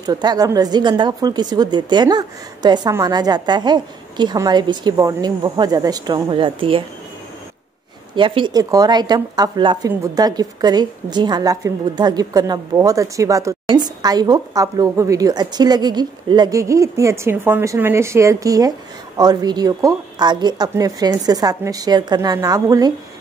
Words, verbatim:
होता है। अगर हम रजनीगंधा का फूल किसी को देते हैं ना तो ऐसा माना जाता है कि हमारे बीच की बॉन्डिंग बहुत ज़्यादा स्ट्रांग हो जाती है। या फिर एक और आइटम, आप लाफिंग बुद्धा गिफ्ट करें। जी हाँ, लाफिंग बुद्धा गिफ्ट करना बहुत अच्छी बात होती है। फ्रेंड्स, आई होप आप लोगों को वीडियो अच्छी लगेगी लगेगी इतनी अच्छी इन्फॉर्मेशन मैंने शेयर की है। और वीडियो को आगे अपने फ्रेंड्स के साथ में शेयर करना ना भूलें।